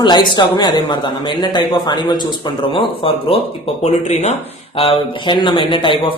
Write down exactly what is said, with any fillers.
Life ஸ்டாக்குமே அதே மாதிரி தான். நம்ம என்ன டைப் ஆஃப் அனிமல் சூஸ் பண்றோமோ ஃபார் க்ரோத், இப்போ பொலிட்ரினா ஹென் நம்ம என்ன டைப் ஆஃப்